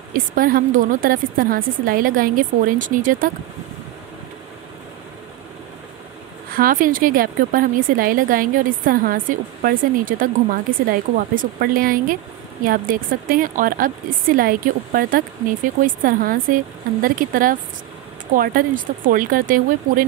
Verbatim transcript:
इस पर हम दोनों तरफ इस तरह से सिलाई लगाएंगे फोर इंच नीचे तक। हाफ इंच के गैप के ऊपर हम ये सिलाई लगाएंगे और इस तरह से ऊपर से नीचे तक घुमा के सिलाई को वापस ऊपर ले आएंगे, ये आप देख सकते हैं। और अब इस सिलाई के ऊपर तक नेफे को इस तरह से अंदर की तरफ क्वार्टर इंच तक फोल्ड करते हुए पूरे